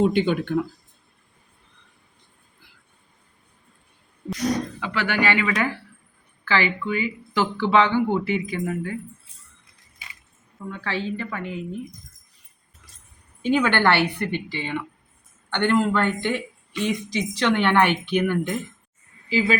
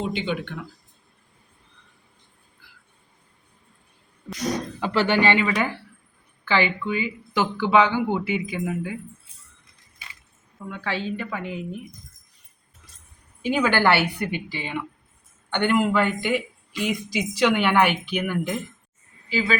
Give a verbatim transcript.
കൂട്ടി കൊടുക്കണം. അപ്പോൾ അതാ ഞാനിവിടെ കൈക്കുഴി തൊക്ക് ഭാഗം കൂട്ടിയിരിക്കുന്നുണ്ട്. നമ്മൾ കൈയിൻ്റെ പണി കഴിഞ്ഞ് ഇനി ഇവിടെ ലൈസ് ഫിറ്റ് ചെയ്യണം. അതിന് മുമ്പായിട്ട് ഈ സ്റ്റിച്ചൊന്ന് ഞാൻ അയക്കുന്നുണ്ട്. ഇവിടെ